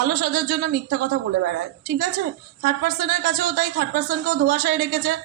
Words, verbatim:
ভালো সাজার জন্য মিথ্যা কথা বলে বেড়ায়, ঠিক আছে? থার্ড পার্সনের কাছেও তাই, থার্ড পার্সনকেও ধোয়াশায় রেখেছে।